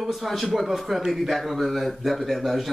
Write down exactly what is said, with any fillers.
What's fine? It's your boy Buff Crab Baby back on the Dapper Dad Lounge.